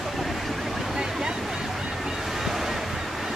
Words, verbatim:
(no speech)